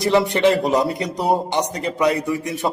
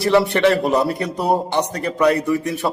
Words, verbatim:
ছিলাম সেটাই হলো। আমি কিন্তু আজ থেকে প্রায় দুই তিন সপ্তাহ